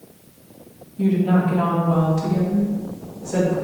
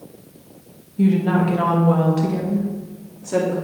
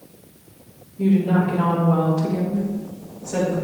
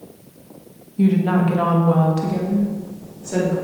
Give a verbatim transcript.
You did not get on well together, said the